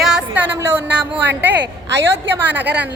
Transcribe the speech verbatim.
ఏ ఆస్థానంలో ఉన్నాము అంటే అయోధ్య మా నగరంలో